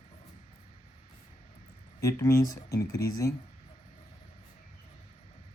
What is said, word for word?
It means increasing.